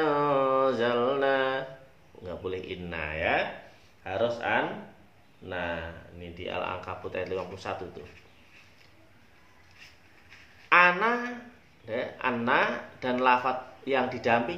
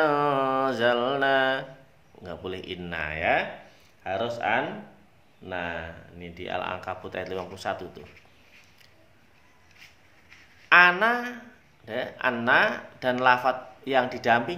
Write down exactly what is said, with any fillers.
anzalna. Nggak boleh inna ya, harus an. Nah, ini di Al-Ankabut ayat lima puluh satu tuh. Ana, ya, anna dan lafadz yang didampingi